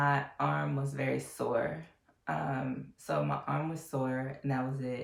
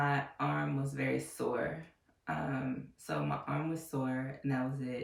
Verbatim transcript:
My arm was very sore. Um, so my arm was sore, and that was it.